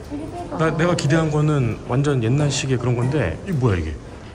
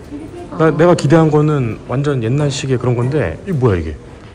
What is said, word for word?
나, 내가 기대한 거는 완전 옛날식의 그런 건데 이게 뭐야 이게?